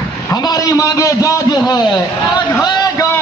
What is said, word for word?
हमारी मांगे जाज है।